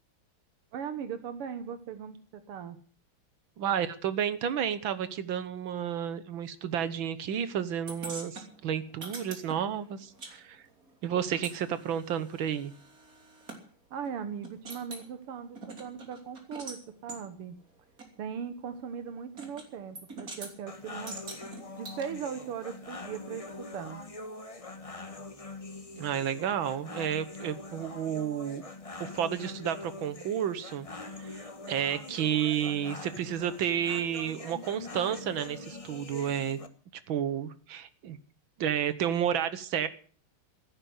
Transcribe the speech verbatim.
Oi, amiga, eu tô bem. E você, como que você tá? Uai, eu tô bem também. Tava aqui dando uma, uma estudadinha aqui, fazendo umas leituras novas. E você, o que que você tá aprontando por aí? Ai, amigo, ultimamente eu só ando estudando para concurso, sabe? Tem consumido muito meu tempo, porque assim, eu tiro umas de seis a oito horas por dia para estudar. Ah, é legal. É, é, o, o foda de estudar para concurso é que você precisa ter uma constância, né, nesse estudo. É, tipo, é, ter um horário certo.